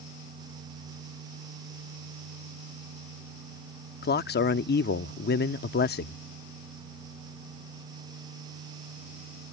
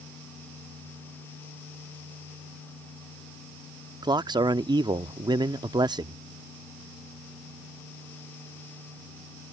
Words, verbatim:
Clocks are an evil, women a blessing.